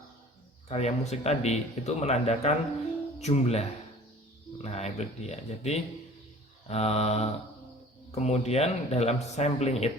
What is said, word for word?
karya musik tadi itu menandakan jumlah. Nah itu dia. Jadi uh, kemudian dalam sampling itu